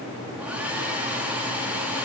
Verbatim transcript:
(no speech)